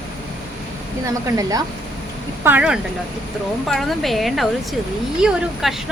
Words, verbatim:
ഇനി നമുക്കുണ്ടല്ലോ ഈ പഴം ഉണ്ടല്ലോ, ഇത്രയും പഴമൊന്നും വേണ്ട, ഒരു ചെറിയൊരു കഷ്ണം